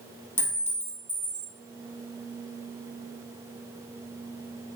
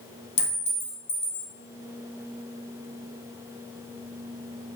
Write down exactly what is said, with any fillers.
(no speech)